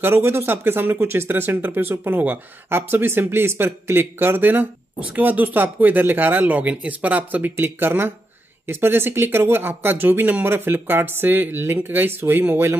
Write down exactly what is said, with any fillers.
करोगे तो आपके सामने कुछ इस तरह से इंटरफेस ओपन होगा। आप सभी सिंपली इस पर क्लिक कर देना। उसके बाद दोस्तों आपको इधर लिखा रहा है लॉगिन, इस पर आप सभी क्लिक करना। इस पर जैसे क्लिक करोगे आपका जो भी नंबर है फ्लिपकार्ट से लिंक गाइस वही मोबाइल नंबर